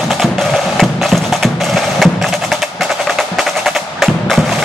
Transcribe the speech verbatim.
(no speech)